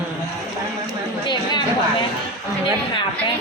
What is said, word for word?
เก่งมากกว่าแม่อันนี้ขาดแม่